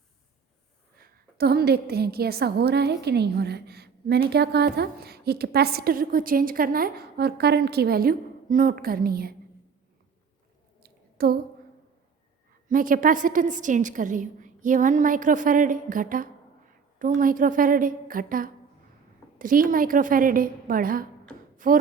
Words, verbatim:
तो हम देखते हैं कि ऐसा हो रहा है कि नहीं हो रहा है। मैंने क्या कहा था, ये कैपेसिटर को चेंज करना है और करंट की वैल्यू नोट करनी है। तो मैं कैपेसिटेंस चेंज कर रही हूँ। ये वन माइक्रोफैरेड है, घटा, टू माइक्रोफैरेड है, घटा, थ्री माइक्रोफैरेड है, बढ़ा,